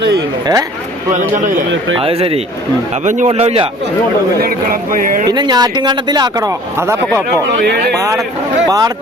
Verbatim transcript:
അത് ശരി. അപ്പൊ ഇനി കൊണ്ടുപോയില്ല. പിന്നെ ഞാറ്റും കണ്ടത്തിലാക്കണോ? അതപ്പൊ കുഴപ്പം. പാട പാട